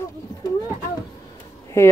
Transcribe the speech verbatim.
Hey